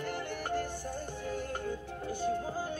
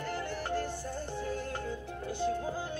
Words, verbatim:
feeling decisive, and she want me